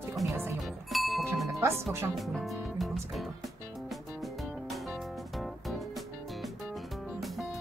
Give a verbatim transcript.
Silicone nails ang yung huwag siyang malagpas, huwag siyang kukulang. Yun po ang sikreto.